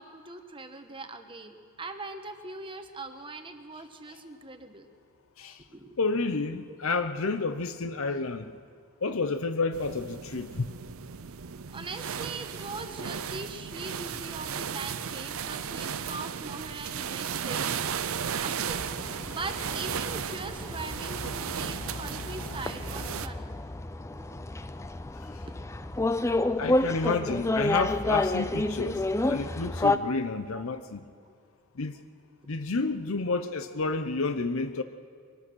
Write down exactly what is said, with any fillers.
to travel there again. I went a few years ago and it was just incredible. Oh, really? I have dreamed of visiting Ireland. What was your favorite part of the trip? Honestly, it was just the sheer beauty of the landscape, the cliffs of Moher and breathtaking, of course. But even just driving through the countryside was stunning. После I can польского imagine. I сезона have, have ожидания seen тридцать pictures минут, and it looks so green and dramatic. Did, did you do much exploring beyond the main town?